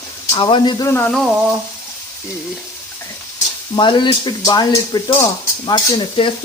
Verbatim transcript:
ಅವನಿದ್ರು ನಾನು ಈ ಮರಳಿಟ್ಬಿಟ್ಟು ಬಾಣಲಿಟ್ಬಿಟ್ಟು ಮಾಡ್ತೀನಿ. ಟೇಸ್ಟ್